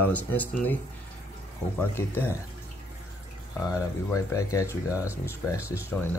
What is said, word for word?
dollars instantly. Hope I get that. Alright, I'll be right back at you guys. Let me scratch this joint up.